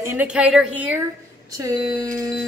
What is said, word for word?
indicator here to